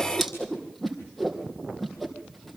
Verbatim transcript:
(no speech)